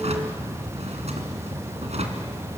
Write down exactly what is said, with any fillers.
(no speech)